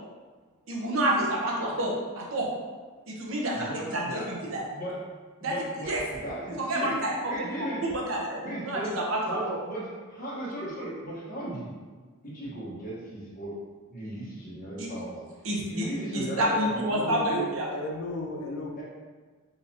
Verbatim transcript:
it will not have a zapato at all. At all. It will mean that I'm going to be there. That is, yes. Forget my time. Who work at it? No, it's zapato. But how, sorry, sorry, but how did Ichigo get his or release his generic powers? It's, it's, it's that it was after Yokia. Hello, hello.